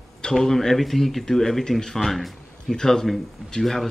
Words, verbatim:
told him everything he could do, everything's fine. He tells me, do you have a